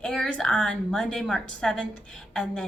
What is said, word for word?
airs on Monday, March seventh, and then